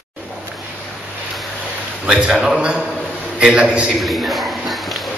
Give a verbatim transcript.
Nuestra norma es la disciplina.